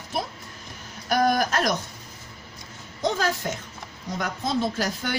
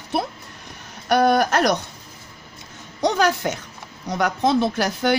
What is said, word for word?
carton. Euh, alors, on va faire, on va prendre donc la feuille